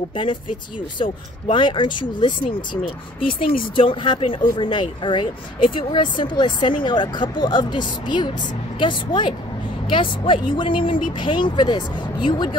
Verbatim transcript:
benefits you. So why aren't you listening to me? These things don't happen overnight, all right? If it were as simple as sending out a couple of disputes, guess what? Guess what? You wouldn't even be paying for this. You would go